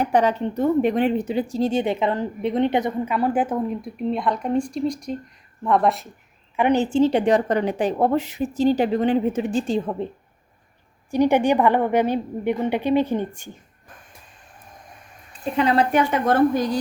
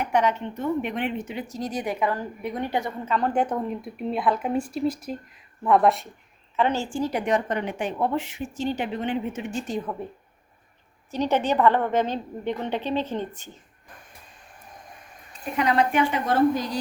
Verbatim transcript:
তারা কিন্তু বেগুনের ভিতরে চিনি দিয়ে দেয়, কারণ বেগুনিটা যখন কামড় দেয় তখন কিন্তু একটু হালকা মিষ্টি মিষ্টি ভাব আসে, কারণ এই চিনিটা দেওয়ার কারণে। তাই অবশ্যই চিনিটা বেগুনের ভিতরে দিতেই হবে। চিনিটা দিয়ে ভালোভাবে আমি বেগুনটাকে মেখে নিচ্ছি। এখানে আমার তেলটা গরম হয়ে গিয়ে